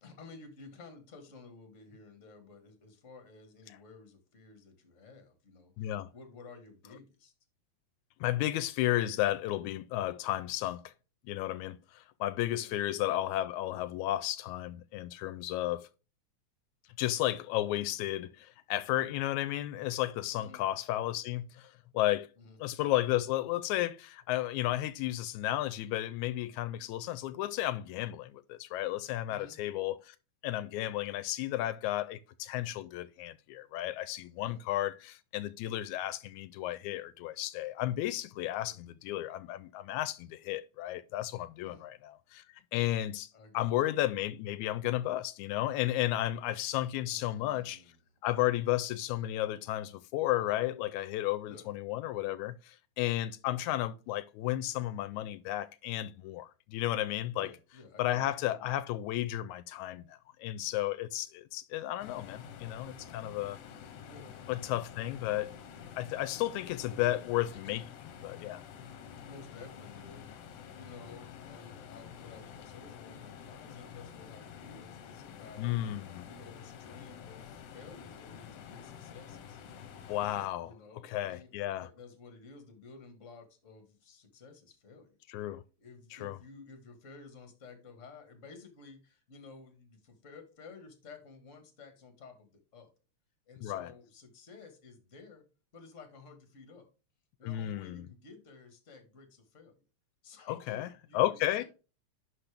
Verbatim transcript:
I mean, you you kind of touched on it a little bit here and there, but as, as far as any worries or fears that you have, you know, Yeah. what what are your biggest? My biggest fear is that it'll be uh, time sunk. You know what I mean? My biggest fear is that I'll have I'll have lost time in terms of just like a wasted effort. You know what I mean? It's like the sunk Mm-hmm. cost fallacy. Like, Mm-hmm. let's put it like this. Let, let's say, I, you know, I hate to use this analogy, but it, maybe it kind of makes a little sense. Like, let's say I'm gambling with this, right? Let's say I'm at a Mm-hmm. table and I'm gambling and I see that I've got a potential good hand here, right? I see one Right. card and the dealer's asking me, do I hit or do I stay? I'm basically asking the dealer, I'm, I'm, I'm asking to hit, right? That's what I'm doing Mm-hmm. right now. And I I'm got you. worried that may, maybe I'm gonna bust, you know, and and I'm I've sunk in so much. Mm. I've already busted so many other times before, right? Like I hit over the Yeah. twenty-one or whatever, and I'm trying to like win some of my money back and more. Do you know what I mean? Yeah. Like, Yeah. I but I get have it. to I have to wager my time now, and so it's it's it, I don't know, man. You know, it's kind of a Yeah. a tough thing, but I th- I still think it's a bet worth making. But yeah, Most definitely. And, you know, and I, what I was going to say is that when it comes to investment like this, it's about, mm. you know, the stream of failures that lead to big successes. And, you Wow. know, Okay. like Yeah. that, that's what it is. The building blocks of success is failure. True. If if True. you if your failures on stacked up high, it basically, you know, you- for fa- failure stack on one stacks on top of the other. And Right. so success is there, but it's like a hundred feet up. And the only way you Mm. can get there is stack bricks of failure. So, Okay. you know, you Okay. can't.